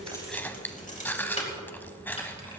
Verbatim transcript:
(no speech)